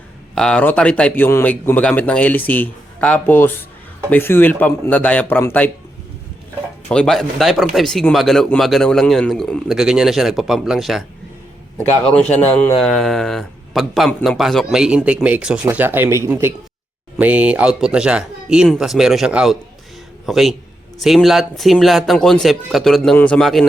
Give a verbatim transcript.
uh, rotary type yung may gumagamit ng L C. Tapos may fuel pump na diaphragm type. Okay, ba, diaphragm type C, gumagalaw, gumagalaw lang yun. Nagaganyan na siya, nagpa-pump lang siya. Nagkakaroon siya ng uh, pag-pump ng pasok. May intake, may exhaust na siya. Ay, may intake, may output na siya. In, tapos mayroon siyang out. Okay. Same lahat, same lahat ng concept, katulad ng sa makina.